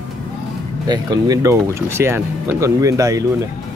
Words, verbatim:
Đây còn nguyên đồ của chủ xe này, vẫn còn nguyên đầy luôn này.